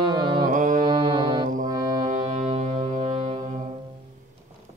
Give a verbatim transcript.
(no speech)